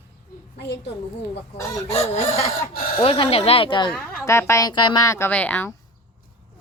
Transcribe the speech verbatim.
มาเห็นต้นหุ่งว่าขอนี่เด้อโอ้ยคันอยากได้ก็กายไปกายมาก็แวะเอา